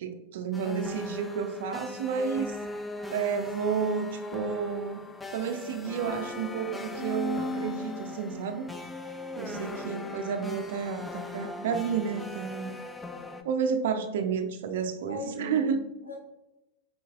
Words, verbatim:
que tô tentando decidir o que eu faço, mas é, vou, tipo, também seguir, eu acho, um pouco do que eu acredito, assim, sabe? Eu sei que coisa boa tá, tá pra vir, né? Então, vou ver se eu paro de ter medo de fazer as coisas.